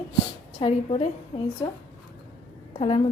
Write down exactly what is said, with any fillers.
শাড়ি পরে এই যে থালার মধ্যে